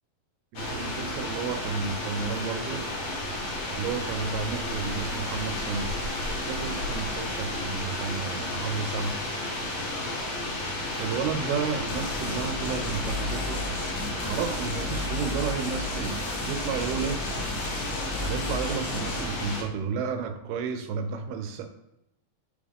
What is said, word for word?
في المسلسل اللي هو كان كان مراد برضه، اللي هو كان بتاع مخرج محمد سامي. مش فاكر اسم المسلسل كان بتاع عمرو سعد. الولد ده مثل معاه كده في مسلسلاته، خلاص مفيش فيه جرى يمثل، يطلع يقول ايه، يطلع يغلط في المسلسل، يقول لا انا كويس وانا ابن احمد السقا.